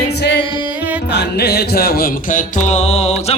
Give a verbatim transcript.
አንተውም ከቶ